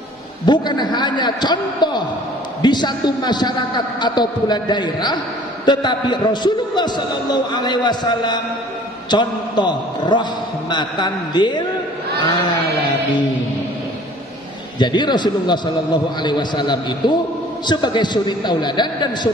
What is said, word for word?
bukan hanya contoh di satu masyarakat atau pula daerah, tetapi Rasulullah Sallallahu Alaihi Wasallam contoh rahmatan lil alamin. Jadi Rasulullah Sallallahu Alaihi Wasallam itu sebagai suri tauladan dan suri